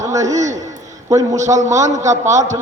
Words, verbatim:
नहीं, कोई मुसलमान का पाठ